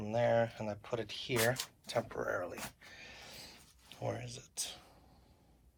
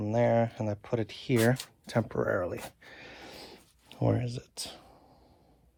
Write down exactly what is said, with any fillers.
there, and I put it here temporarily. Where is it?